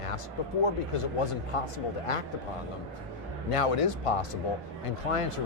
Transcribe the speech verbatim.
asked before because it wasn't possible to act upon them. Now it is possible, and clients are